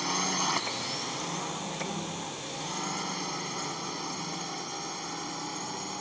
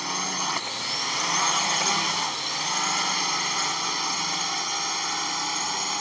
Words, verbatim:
(no speech)